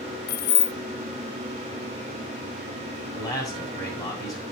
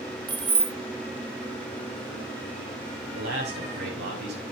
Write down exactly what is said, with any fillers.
Last upgrade lock. These are